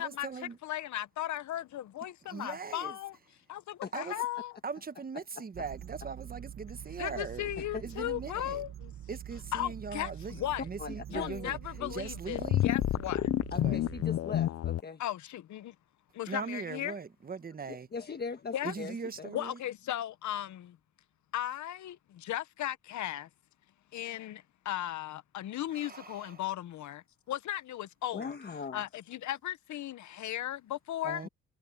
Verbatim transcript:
my Chick-fil-A and I thought I heard your voice on my yes. phone. I was like, what the I was, hell? I'm tripping Mitzi back. That's why I was like, it's good to see good her. Good to see you it's too, been a bro. It's good seeing oh, y'all. Guess Look, what? Missy, You'll never believe it. Guess what? Okay, she just left. Okay. Oh, shoot. Was no, I'm here. here. What? What did I? Yes, she did. Yeah. Did you do your story? Well, okay, so um, I just got cast in uh, a new musical in Baltimore. Well, it's not new, it's old. Wow. Uh, if you've ever seen Hair before,